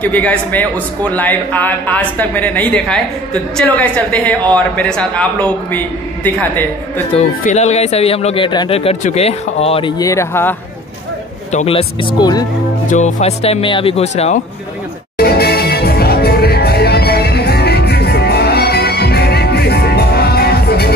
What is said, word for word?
क्योंकि गाइस मैं उसको लाइव आज तक मैंने नहीं देखा है। तो चलो गाइस चलते हैं और मेरे साथ आप लोग भी दिखाते हैं। तो, तो फिलहाल गाइस अभी हम लोग गेट एंटर कर चुके हैं और ये रहा डॉगलस स्कूल जो फर्स्ट टाइम मैं अभी घुस रहा हूँ।